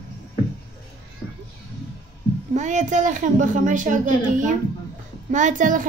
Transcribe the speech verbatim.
מה יצא לכם בחמש האגדיים? מה יצא לכם